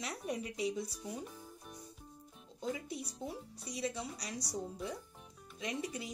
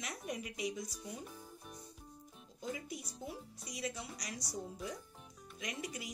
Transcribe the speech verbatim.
ரெண்டு table spoon, ஒரு teaspoon சீரகம் அண்ட் சோம்பு, ரெண்டு கிரீன்